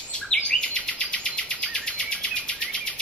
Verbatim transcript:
(no speech)